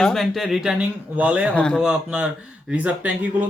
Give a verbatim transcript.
বেসমেন্টে returning ওয়ালে অথবা আপনার রিজার্ভ ট্যাঙ্কি গুলো